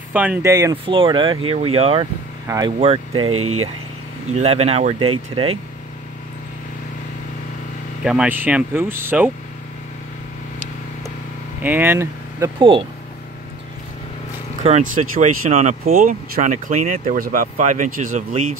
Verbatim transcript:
Fun day in Florida. Here we are. I worked a eleven hour day today. Got my shampoo, soap, and the pool. Current situation on a pool, trying to clean it. There was about five inches of leaves